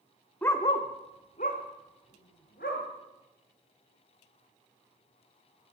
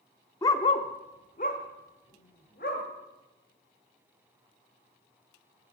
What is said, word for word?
(no speech)